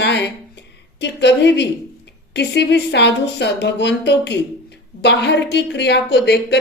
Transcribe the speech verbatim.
है कि कभी भी किसी भी साधु भगवंतों की बाहर की क्रिया को देखकर